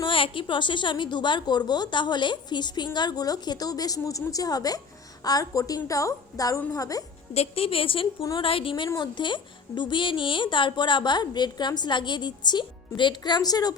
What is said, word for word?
একই প্রসেস আমি দুবার করব, তাহলে ফিশ ফিঙ্গারগুলো খেতেও বেশ মুচমুচে হবে আর কোটিংটাও দারুণ হবে। দেখতেই পেয়েছেন পুনরায় ডিমের মধ্যে ডুবিয়ে নিয়ে তারপর আবার ব্রেড ক্রাম্বস লাগিয়ে দিচ্ছি। ব্রেড ক্রাম্বসের